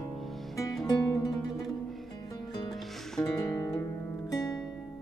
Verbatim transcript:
(no speech)